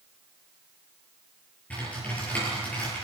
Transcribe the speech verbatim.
(no speech)